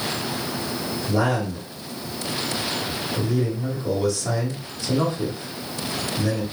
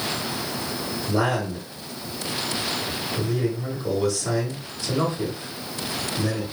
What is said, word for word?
land. The leading miracle was signed Zinoviev. And then it